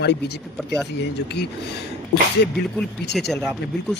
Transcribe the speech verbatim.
हमारी बीजेपी प्रत्याशी है जो कि उससे बिल्कुल पीछे चल रहा है। आपने बिल्कुल